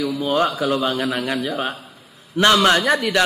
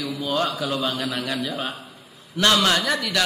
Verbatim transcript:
Umur kalau banganangan ya Pak. Namanya di dalam